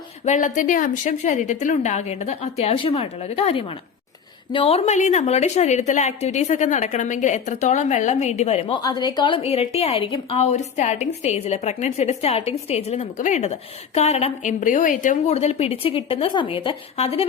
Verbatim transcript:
വെള്ളത്തിന്റെ അംശം ശരീരത്തിൽ ഉണ്ടാകേണ്ടത് അത്യാവശ്യമായിട്ടുള്ള ഒരു കാര്യമാണ്. നോർമലി നമ്മളുടെ ശരീരത്തിലെ ആക്ടിവിറ്റീസ് ഒക്കെ നടക്കണമെങ്കിൽ എത്രത്തോളം വെള്ളം വേണ്ടി വരുമോ അതിനേക്കാളും ഇരട്ടിയായിരിക്കും ആ ഒരു സ്റ്റാർട്ടിംഗ് സ്റ്റേജിൽ, പ്രഗ്നൻസിയുടെ സ്റ്റാർട്ടിംഗ് സ്റ്റേജിൽ നമുക്ക് വേണ്ടത്. കാരണം എംബ്രിയോ ഏറ്റവും കൂടുതൽ പിടിച്ചു കിട്ടുന്ന സമയത്ത് അതിന്